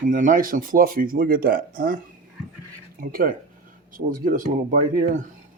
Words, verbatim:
And they're nice and fluffy. Look at that, huh? Okay, so let's get us a little bite here.